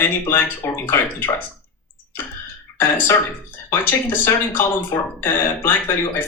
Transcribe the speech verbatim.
any blank or incorrect in tries. Uh, surname. By checking the surname column for uh, blank value, I